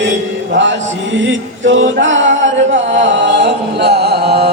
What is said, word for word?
ভাসি সোনার বাংলা।